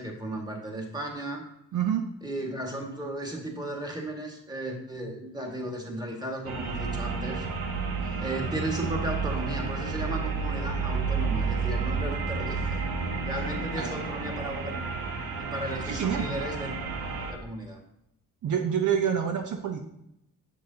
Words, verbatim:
que forman parte de España. Uh-huh. Y claro, son todo ese tipo de regímenes, eh, eh, ya digo, descentralizados, como hemos dicho antes, eh, tienen su propia autonomía, por eso se llama comunidad autónoma, es decir, el nombre no te lo dice. Realmente tiene su autonomía para, para elegir sus líderes de la comunidad. Yo, yo creo que es una buena opción política.